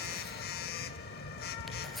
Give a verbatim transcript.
(no speech)